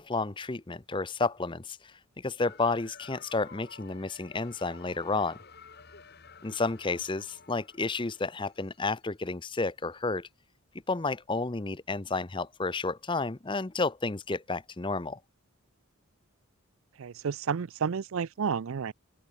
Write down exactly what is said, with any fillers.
lifelong treatment or supplements because their bodies can't start making the missing enzyme later on. In some cases, like issues that happen after getting sick or hurt, people might only need enzyme help for a short time until things get back to normal. Okay, so some some is lifelong. All right.